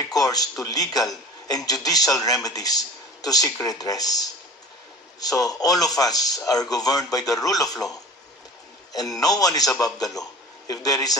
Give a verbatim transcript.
recourse to legal and judicial remedies to seek redress. So all of us are governed by the rule of law, and no one is above the law. If there is